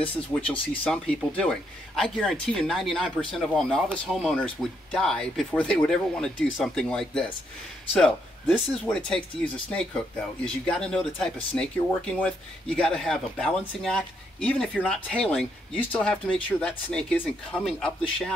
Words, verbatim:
This is what you'll see some people doing. I guarantee you ninety-nine percent of all novice homeowners would die before they would ever want to do something like this. So this is what it takes to use a snake hook, though, is you've got to know the type of snake you're working with. You got to have a balancing act. Even if you're not tailing, you still have to make sure that snake isn't coming up the shaft